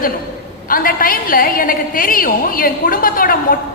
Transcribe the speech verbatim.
அந்த டைம்ல எனக்கு தெரியும் என் குடும்பத்தோட